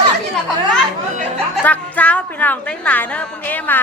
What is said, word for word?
จากเจ้าพี่น้องเต้นหลายเด้อพรุ่งนี้มา